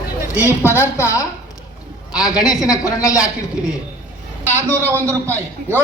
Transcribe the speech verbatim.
ಈ ಪದಾರ್ಥ ಆ ಗಣೇಶನ ಕೊರಳಲ್ಲಿ ಹಾಕಿರ್ತೀವಿ ಆರ್ನೂರ ಒಂದು ರೂಪಾಯಿ.